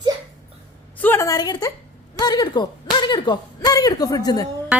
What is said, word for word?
സുവേണ്ട നാരങ്ങ എടുത്ത് നാരങ്ങ എടുക്കോ നാരങ്ങ എടുക്കോ നാരങ്ങ എടുക്കോ ഫ്രിഡ്ജിൽ നിന്ന്.